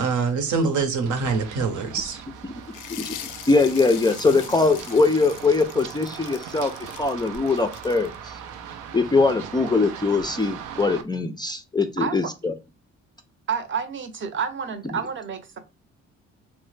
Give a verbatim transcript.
uh, the symbolism behind the pillars. Yeah, yeah, yeah. So they call where you where you position yourself is called the rule of thirds. If you want to Google it, you will see what it means. It, it is. I, I need to. I want to. I want to make some